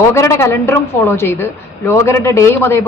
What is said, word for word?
ലോഗരുടെ കലണ്ടറും follow ചെയ്ത് ലോഗരുടെ ഡേയും അതേപോലെ